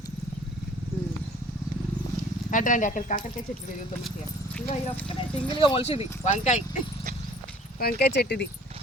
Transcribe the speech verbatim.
అట్రండి అక్కడ కాకరకాయ చెట్టు తిరుగుతాం. ఇంకా ఇది ఒక్కటే సింగిల్గా మొలిసింది వంకాయ వంకాయ చెట్టుది.